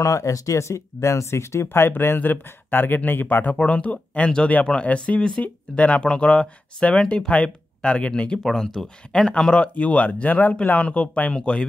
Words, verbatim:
S T S C then sixty five range रे target नहीं कि पाठ पढ़ंतु एंड जदि आपण S C B C then आपणकर सेवेंटी फाइव टार्गेट नहीं कि पढ़ंतु एंड आमर यूआर जनरल पिला को पई मु कहि